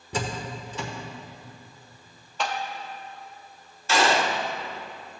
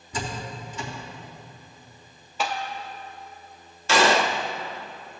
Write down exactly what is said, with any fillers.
(no speech)